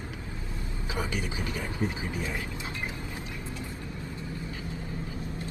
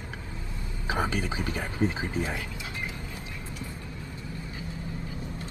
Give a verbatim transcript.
Come on, be the creepy guy, be the creepy guy.